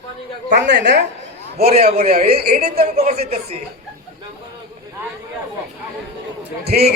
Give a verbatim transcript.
পান নাই না বড়িয়া বড়িয়া এইটাই তো আমি খবর চাইতেছি ঠিক